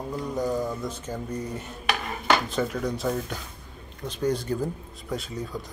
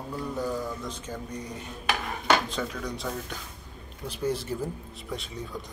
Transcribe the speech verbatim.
dongle, uh, this can be inserted inside the space given, especially for the